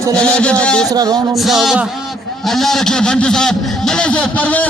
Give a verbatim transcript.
दूसरा राउंड उनका होगा। अल्लाह रखे बंटी साहब।